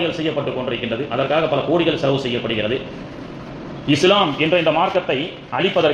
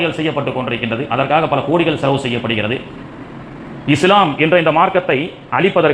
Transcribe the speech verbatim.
செய்யப்பட்டுக் கொண்டிருக்கின்றது. அதற்காக பல கோடிகள் செலவு செய்யப்படுகிறது. இஸ்லாம் என்ற இந்த மார்க்கத்தை அழிப்பதற்கு